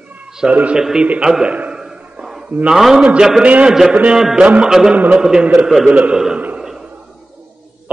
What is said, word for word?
सारी शक्ति ते अग है। नाम जपदियां जपदियां ब्रह्म अगन मनुख के अंदर प्रज्वलित हो जाती है।